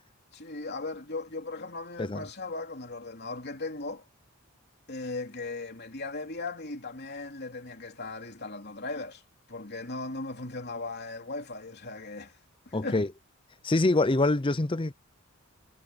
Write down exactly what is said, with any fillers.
Sí, a ver, yo, yo por ejemplo a mí me Pesado. pasaba con el ordenador que tengo eh, que metía Debian y también le tenía que estar instalando drivers porque no, no me funcionaba el wifi, o sea que... Ok. Sí, sí, igual, igual yo siento que